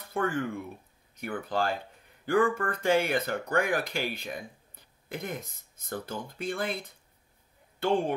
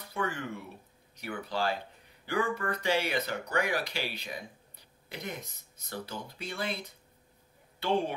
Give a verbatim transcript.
for you," he replied. "Your birthday is a great occasion." "It is, so don't be late." "Don't worry.